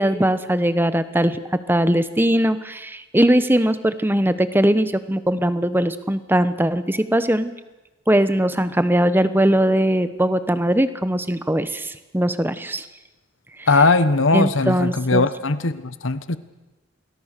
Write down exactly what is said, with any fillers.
vas a llegar a tal, a tal destino. Y lo hicimos porque imagínate que al inicio, como compramos los vuelos con tanta anticipación, pues nos han cambiado ya el vuelo de Bogotá a Madrid como cinco veces los horarios. Ay, no, o sea, les han cambiado Entonces, bastante, bastante.